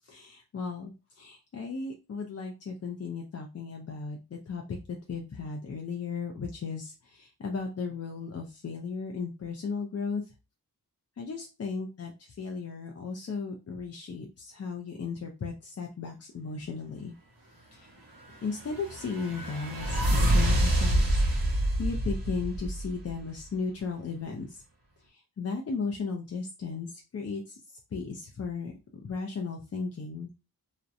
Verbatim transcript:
Well, I would like to continue talking about the topic that we've had earlier, which is about the role of failure in personal growth. I just think that failure also reshapes how you interpret setbacks emotionally. Instead of seeing them as obstacles, you begin to see them as neutral events. That emotional distance creates space for rational thinking.